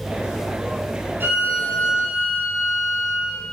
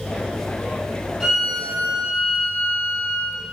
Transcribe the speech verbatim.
(no speech)